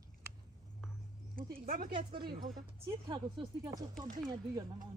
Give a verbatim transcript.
Baba, kijk eens, Rita. Zie het, ga ik zo stuk als het op dingen doen, man.